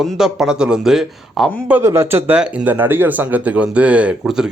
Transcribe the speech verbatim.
சொந்த பணத்திலிருந்து ஐம்பது லட்சத்தை இந்த நடிகர் சங்கத்துக்கு வந்து கொடுத்துருக்காரு.